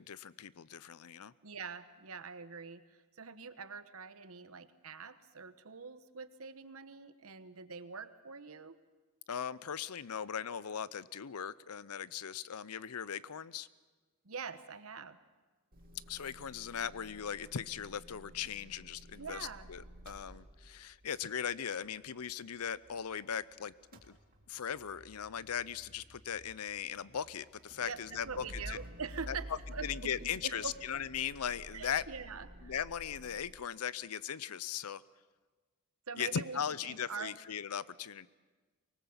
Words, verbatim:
different people differently, you know? Yeah, yeah, I agree. So have you ever tried any, like, apps or tools with saving money, and did they work for you? Um, personally, no, but I know of a lot that do work and that exist. Um, you ever hear of Acorns? Yes, I have. So Acorns is an app where you like it takes your leftover change and just invests Yeah. it. Um, yeah, it's a great idea. I mean, people used to do that all the way back like th- forever. You know, my dad used to just put that in a in a bucket, but the fact Yep, is that's that what we bucket did, do. that bucket didn't get We do. interest. You know what I mean? Like that Yeah. that money in the Acorns actually gets interest. So So yeah, maybe we should technology use definitely our created opportunity.